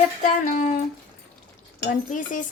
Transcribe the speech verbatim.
చెప్తాను. One piece